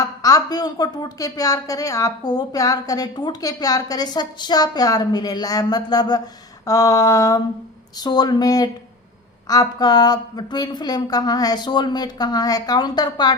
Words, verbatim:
आप, आप भी उनको टूट के प्यार करें, आपको वो प्यार करे, टूट के प्यार करे, सच्चा प्यार मिले, मतलब सोलमेट, आपका ट्विन फ्लेम कहाँ है, सोलमेट कहाँ है, काउंटर पार्ट